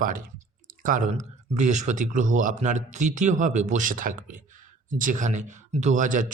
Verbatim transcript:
পারে, কারণ বৃহস্পতি গ্রহ আপনার তৃতীয়ভাবে বসে থাকবে, যেখানে দু হাজার